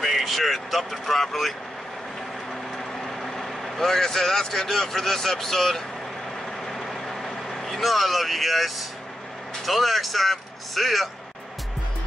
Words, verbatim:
making sure it's dumped it properly. But like I said, that's gonna do it for this episode. You know I love you guys. Till next time, see ya.